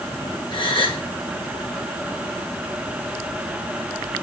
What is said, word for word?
(no speech)